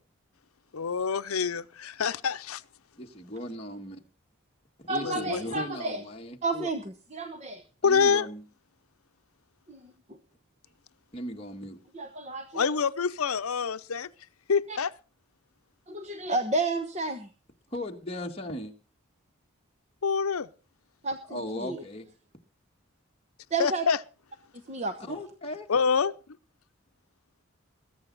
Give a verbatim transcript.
Oh, hell. This is going on, man. This is going on, man. Get on my bed. What the hell? Let me go on mute. Why you up here for, uh, Sam? What you doing? A damn shame. Who a damn shame? Who that? Oh, okay. It's me off. Okay. Uh-huh.